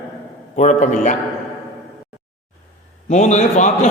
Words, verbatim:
കുഴപ്പമില്ല. മൂന്ന്, ഫാത്തിഹ